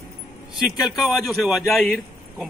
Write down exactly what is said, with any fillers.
sin que el caballo se vaya a ir con